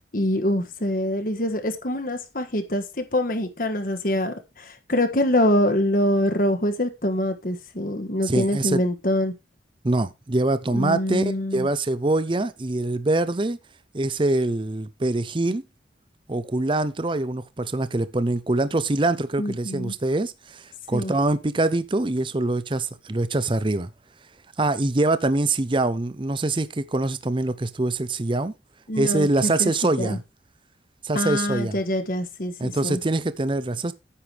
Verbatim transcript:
Y uff, se ve delicioso. Es como unas fajitas tipo mexicanas, hacia... Creo que lo, lo rojo es el tomate, sí. No Sí, tiene ese pimentón. no, lleva tomate, Mm, lleva cebolla y el verde es el perejil o culantro. Hay algunas personas que le ponen culantro, cilantro creo que le decían ujú, ustedes, sí. cortado en picadito y eso lo echas, lo echas arriba. Ah, y lleva también sillao. No sé si es que conoces también lo que estuvo es el sillao. Esa es No, la ¿qué es salsa de el soya, sillao? salsa de Ah, soya. ya, ya, ya, sí, sí, Entonces sí. tienes que tenerla.